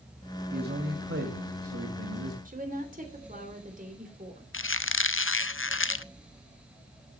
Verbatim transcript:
He is only a cradle, so he bends his... She would not take the flower the day before.